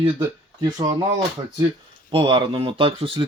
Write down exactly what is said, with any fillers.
Ті, що аналог, а ці по вареному. Так що